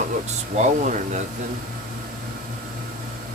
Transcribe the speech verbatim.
Don't look swollen or nothing.